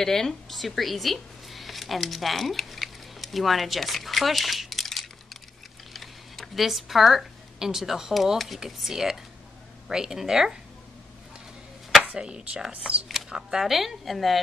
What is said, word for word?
it in, super easy. And then you want to just push this part into the hole, if you could see it right in there. So you just pop that in and then